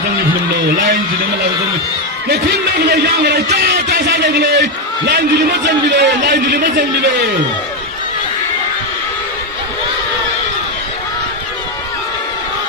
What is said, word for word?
trong nhịp hưởng đầu lên chỉ đến mà làm trong một khung năng người yang người cho ta sao được rồi lên chỉ đến mất chân video lên chỉ đến mất chân video